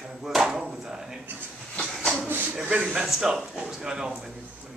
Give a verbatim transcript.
kind of working on with that, and it, it really messed up what was going on when you